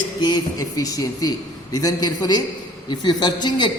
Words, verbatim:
case efficiency. Listen carefully. If you searching a